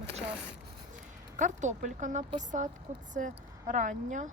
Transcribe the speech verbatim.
час. Картопелька на посадку, це рання,